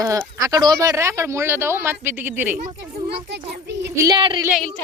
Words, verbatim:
ಆ ಕಡೆ ಹೋಗ್ಬೇಡ್ರಿ, ಆ ಕಡೆ ಮುಳ್ಳದವು ಮತ್ ಬಿದ್ದಿಗಿದ್ದೀರಿ. ಇಲ್ಲೇ ಆಡ್ರಿ, ಇಲ್ಲೇ ಇಲ್ಲಿ